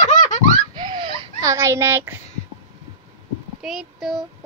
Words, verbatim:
Okay, next. three, two,